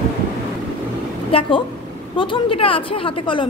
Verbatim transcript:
দেখো প্রথম যেটা আছে হাতে কলমে